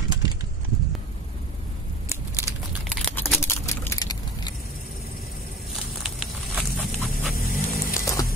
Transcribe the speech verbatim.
(no speech)